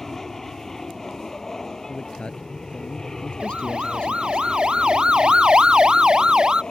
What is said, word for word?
With that,